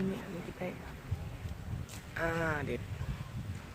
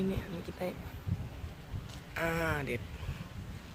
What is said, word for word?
เนี่ยนี่กินได้อ่าเด็ด